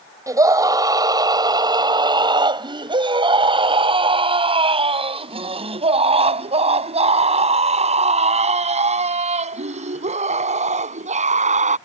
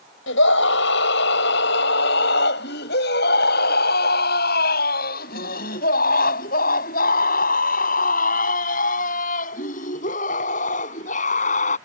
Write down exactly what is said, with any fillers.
(no speech)